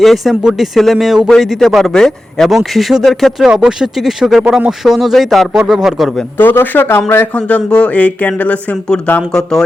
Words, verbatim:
এই শ্যাম্পুটি ছেলে মেয়ে উভয়ই দিতে পারবে এবং শিশুদের ক্ষেত্রে অবশ্যই চিকিৎসকের পরামর্শ অনুযায়ী তারপর ব্যবহার করবেন। তো দর্শক, আমরা এখন জানবো এই ক্যান্ডেলের শ্যাম্পুর দাম কত